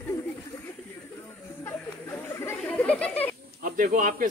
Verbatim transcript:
अब देखो आपके